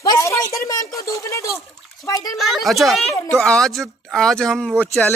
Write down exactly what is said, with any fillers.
बस स्पाइडरमैन को डूबने दो। स्पाइडरमैन। अच्छा तो आज आज हम वो चैलेंज